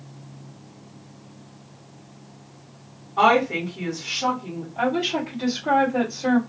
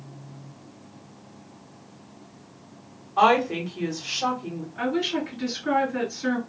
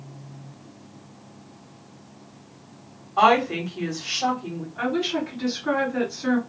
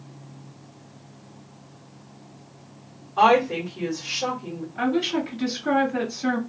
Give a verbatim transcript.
I think he is shocking. I wish I could describe that, sir.